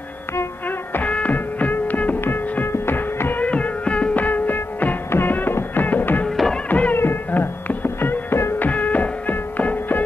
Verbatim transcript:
(no speech)